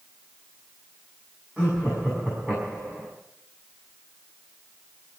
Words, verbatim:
(no speech)